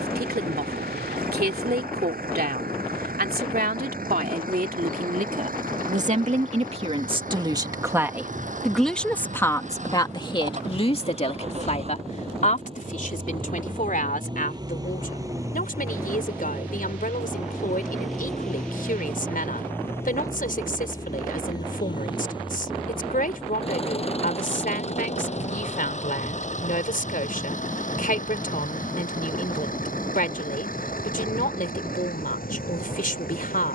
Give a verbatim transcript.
pickling bottle, carefully corked down, and surrounded by a red-looking liquor, resembling in appearance diluted clay. The glutinous parts about the head lose their delicate flavour after the fish has been twenty-four hours out of the water. Not many years ago, the umbrella was employed in an equally curious manner, though not so successfully as in the former instance. Its great rendezvous are the sandbanks of Newfoundland, Nova Scotia, Cape Breton and New England. Gradually, but do not let it bore much or the fish will be hard.